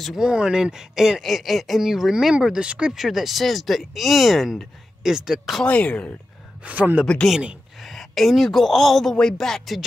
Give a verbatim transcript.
one, and, and, and, and you remember the scripture that says the end is declared from the beginning. And you go all the way back to